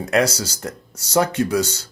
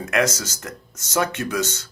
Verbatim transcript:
S is the succubus